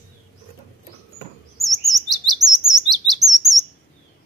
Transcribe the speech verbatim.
(no speech)